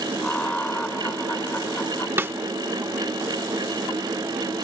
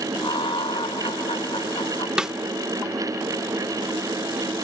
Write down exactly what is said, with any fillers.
(no speech)